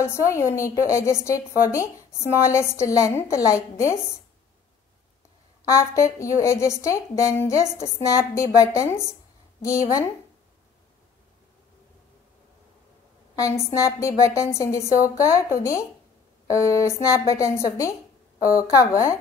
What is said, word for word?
Also you need to adjust it for the smallest length like this. After you adjust it, then just snap the buttons given and snap the buttons in the socket to the uh, snap buttons of the uh, cover.